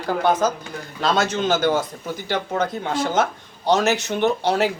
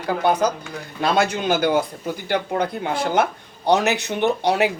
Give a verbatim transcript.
পাঁচ হাত নামাজি উন্না দেওয়া আছে। প্রতিটা প্রোডাক্টই মাশাআল্লাহ অনেক সুন্দর, অনেক